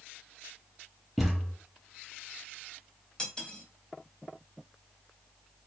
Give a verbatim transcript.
(no speech)